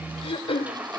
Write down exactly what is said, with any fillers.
(no speech)